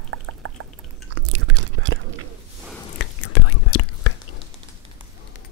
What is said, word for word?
You're feeling better. You're feeling better, okay?